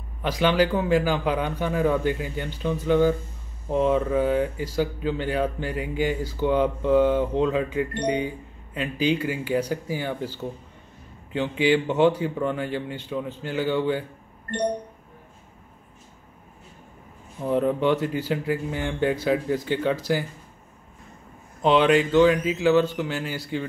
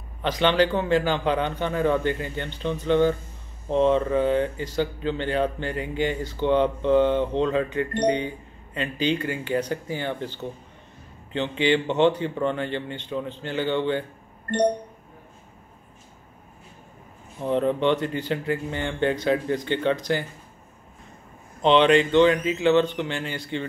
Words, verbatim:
अस्सलाम वालेकुम, मेरा नाम फरहान खान है और आप देख रहे हैं जेमस्टोन्स लवर। और इस वक्त जो मेरे हाथ में रिंग है इसको आप होल हार्टेडली एंटीक रिंग कह सकते हैं आप इसको, क्योंकि बहुत ही पुराना यमनी स्टोन इसमें लगा हुआ है और बहुत ही डिसेंट रिंग में है। बैक साइड पे इसके कट्स हैं और एक दो एंटीक लवर्स को मैंने इसकी